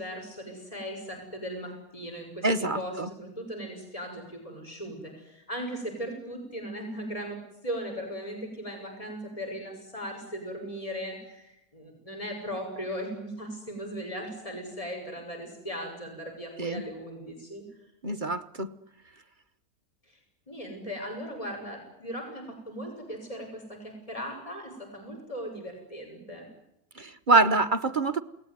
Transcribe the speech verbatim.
verso le sei sette del mattino in questi posti, Esatto. soprattutto nelle spiagge più conosciute. Anche se per tutti non è una gran opzione, perché ovviamente chi va in vacanza per rilassarsi e dormire, mhmm, non è proprio il massimo svegliarsi alle sei per andare in spiaggia, andar via poi Sì. alle undici. Esatto. Niente, allora guarda, ti dirò che mi ha fatto molto piacere questa chiacchierata, è stata molto divertente. Guarda, ha fatto molto